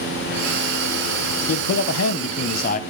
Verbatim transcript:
You put up a hand between his eyes.